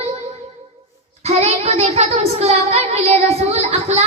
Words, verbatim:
हर एक को देखा तो मुस्कुराकर मिले रसूल, अखलाक